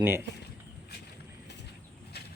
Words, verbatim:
นี่